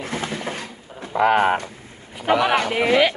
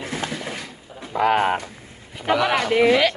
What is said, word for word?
Ba. Sabar Adik.